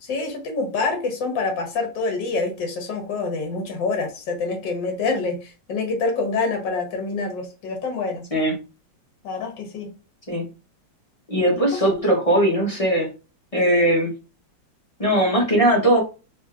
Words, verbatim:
Sí, yo tengo un par que son para pasar todo el día, ¿viste? Esos son juegos de muchas horas, o sea, tenés que meterle, tenés que estar con ganas para terminarlos, pero están buenos, Sí, la verdad es que sí. sí. Y después otro hobby, no sé. eh, no, más que nada todo.